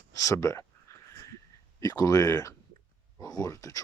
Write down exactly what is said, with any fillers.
себе. І коли говорите,